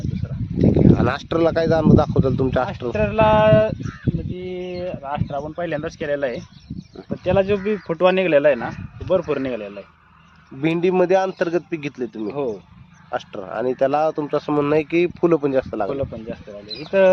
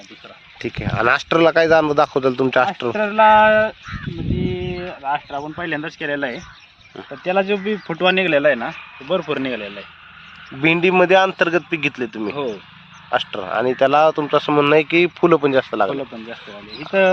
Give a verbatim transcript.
ठीक आहे. आणि अस्टरला काय जाणं दाखवताल तुमच्या अस्टर? अस्टरला म्हणजे अस्टर आपण पहिल्यांदाच केलेला आहे, तर त्याला जो बी फुटवा निघालेला आहे ना तो भरपूर निघालेला आहे. भेंडीमध्ये अंतर्गत पीक घेतले तुम्ही? हो अस्टर, आणि त्याला तुमचं असं म्हणणं आहे की फुलं पण जास्त लागले? फुलं पण जास्त लागले इथं.